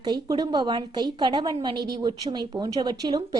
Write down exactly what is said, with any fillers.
வாழ்க்கை, குடும்ப வாழ்க்கை, கணவன் மனைவி ஒற்றுமை போன்றவற்றிலும்